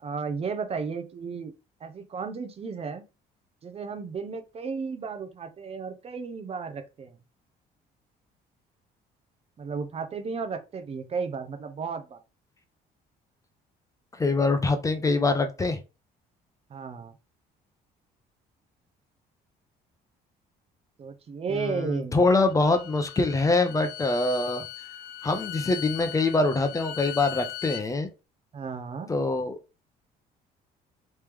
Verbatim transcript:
आ, ये बताइए कि ऐसी कौन सी चीज है जिसे हम दिन में कई बार उठाते हैं और कई बार रखते हैं। मतलब उठाते भी हैं और रखते भी हैं कई बार, मतलब बहुत बार। कई बार उठाते हैं कई बार रखते हैं। हाँ, हम्म, सोचिए। थोड़ा बहुत मुश्किल है बट हम जिसे दिन में कई बार उठाते हैं वो कई बार रखते हैं। हाँ। तो